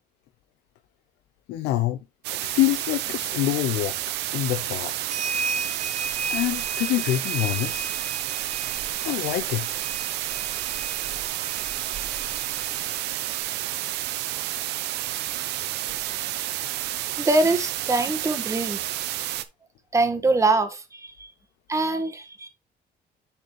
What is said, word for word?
Now feels like a slow walk in the park. And to be very honest, I like it. There is time to breathe, time to laugh, and